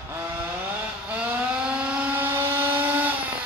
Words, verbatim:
(no speech)